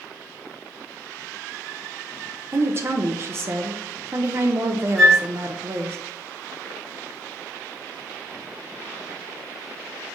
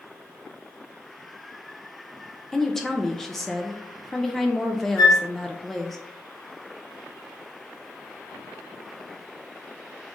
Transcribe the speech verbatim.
"Can you tell me," she said, from behind more veils than that ablaze,